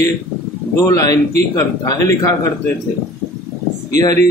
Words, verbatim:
दो लाइन की कविताएं लिखा करते थे। ये